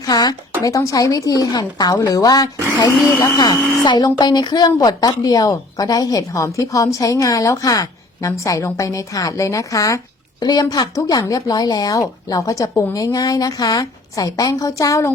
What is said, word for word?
คะไม่ต้องใช้วิธีหั่นเต๋าหรือว่าใช้มีดแล้วค่ะใส่ลงไปในเครื่องบดแป๊บเดียวก็ได้เห็ดหอมที่พร้อมใช้งานแล้วค่ะนำใส่ลงไปในถาดเลยนะคะเตรียมผักทุกอย่างเรียบร้อยแล้วเราก็จะปรุงง่ายๆนะคะใส่แป้งข้าวเจ้าลง